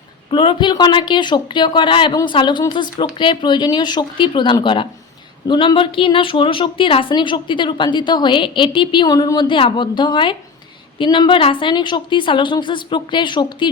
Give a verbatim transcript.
Chlorophyll কণাকে সক্রিয় করা এবং সালোকসংশ্লেষ প্রক্রিয়ায় প্রয়োজনীয় শক্তি প্রদান করা। দু নম্বর কি না সৌরশক্তি রাসায়নিক শক্তিতে রূপান্তরিত হয়ে এটিপি অণুর মধ্যে আবদ্ধ হয়। তিন নম্বর রাসায়নিক শক্তি সালোকসংশ্লেষ প্রক্রিয়ায় শক্তি